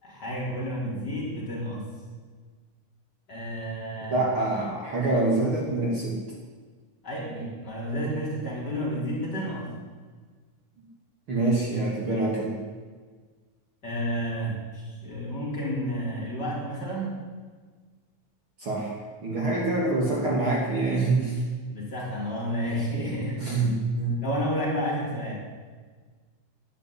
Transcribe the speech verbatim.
حاجة كل ما بتزيد بتنقص. لا، آه... آه، حاجة لو زادت نقصت. أيوة، ما لو زادت نقصت يعني كل ما بتزيد بتنقص. ماشي، اعتبرها كده. آه ش- ممكن آه الوقت مثلا. صح، دي حاجة كده كنت بسخن معاك فيها يعني. بتسخن، اه ماشي. لو انا اقول لك بقى اخر سؤال.